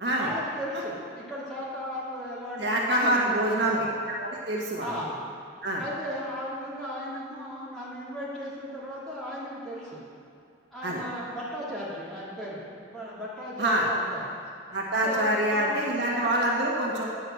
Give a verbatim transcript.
ఆ! వాళ్ళకి తెలుసు. ఇక్కడ శాకాహారులు ఎలాంటి శాకాహార భోజనాలు పెట్టారని తెలుసు ఆ! వాళ్ళకి. ఆ! అయితే ఆ విధంగా ఆయనేమో నన్ను ఇన్వైట్ చేసిన తర్వాత ఆయనకి తెలుసు. ఆయన అది. భట్టాచార్య ఆయన పేరు. భ ఆ! భట్టాచార్య అంటారు. సో భట్టాచార్య అంటే ఇలాంటి వాళ్ళందరూ కొంచెం